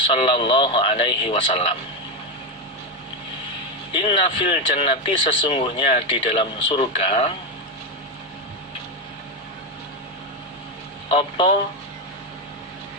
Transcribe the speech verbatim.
sallallahu alaihi wasallam, inna fil jannati, sesungguhnya di dalam surga, apa